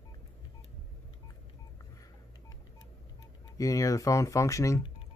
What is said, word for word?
You can hear the phone functioning.